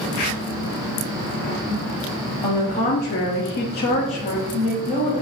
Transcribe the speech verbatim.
On the contrary, he charged her to make no